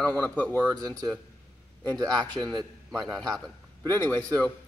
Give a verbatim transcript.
I don't want to put words into into action that might not happen. But anyway, so